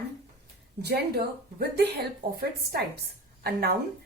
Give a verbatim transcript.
Gender with the help of its types. A noun